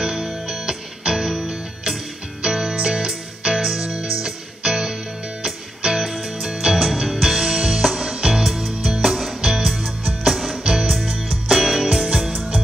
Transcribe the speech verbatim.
(no speech)